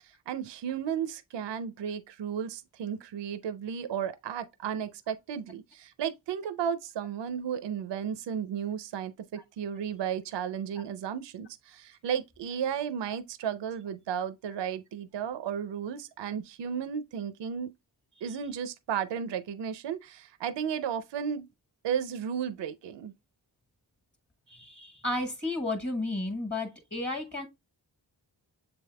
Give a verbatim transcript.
And humans can break rules, think creatively, or act unexpectedly. Like, think about someone who invents a new scientific theory by challenging assumptions. Like, A I might struggle without the right data or rules, and human thinking isn't just pattern recognition. I think it often is rule breaking. I see what you mean, but A I can